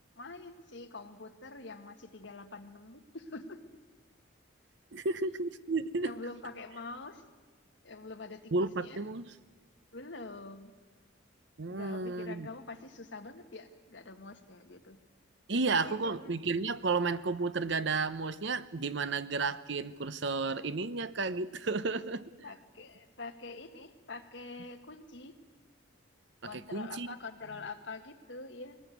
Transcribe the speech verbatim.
Main sih komputer yang masih tiga delapan enam. Yang belum pakai mouse, yang belum ada tipasnya. Belum pakai mouse? Belum. Hmm. Nah, pikiran kamu pasti susah banget ya, gak ada mouse-nya gitu. Iya, aku kok pikirnya kalau main komputer gak ada mouse-nya, gimana gerakin kursor ininya kayak gitu. Pakai pakai ini, pakai kunci. Pakai kunci. Apa, kontrol apa gitu ya.